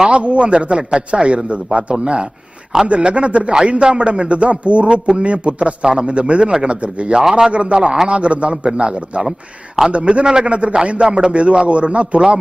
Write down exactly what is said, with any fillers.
ராகுவும் அந்த இடத்துல டச் ஆகியிருந்தது பார்த்தோன்னா அந்த லக்னத்திற்கு ஐந்தாம் இடம் என்றுதான் பூர்வ புண்ணிய புத்திரஸ்தானம். இந்த மிதுன லக்னத்திற்கு யாராக இருந்தாலும் ஆணாக இருந்தாலும் பெண்ணாக இருந்தாலும் அந்த மிதுன லக்னத்திற்கு ஐந்தாம் இடம் எதுவாக வரும்னா துலா